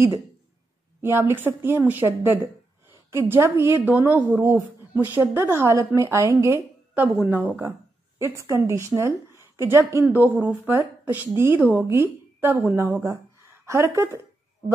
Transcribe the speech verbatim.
या आप लिख सकती हैं मुशद्दद, कि जब ये दोनों हुरूफ मुशद्दद हालत में आएंगे तब गुन्ना होगा। इट्स कंडीशनल, कि जब इन दो हुरूफ पर तशदीद होगी तब गुन्ना होगा। हरकत